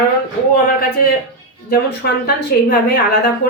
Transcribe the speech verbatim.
কারণ ও আমার কাছে যেমন সন্তান সেইভাবে আলাদা করে